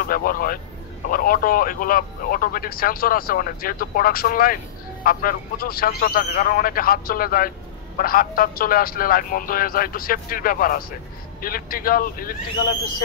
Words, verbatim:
ব্যবহার হয়। আবার অটো এগুলা অটোমেটিক সেন্সর আছে অনেক, যেহেতু প্রোডাকশন লাইন আপনার প্রচুর সেন্সর থাকে, কারণ অনেকে হাত চলে যায়, মানে হাত টাত চলে আসলে লাইন বন্ধ হয়ে যায়, একটু সেফটির ব্যাপার আছে। Electrical electrical